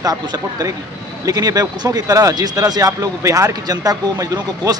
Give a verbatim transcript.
आपको सपोर्ट करेगी। लेकिन ये बेवकूफ़ों की तरह जिस तरह से आप लोग बिहार की जनता को, मजदूरों को कोस